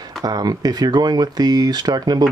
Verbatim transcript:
Um, if you're going with the stock Nimble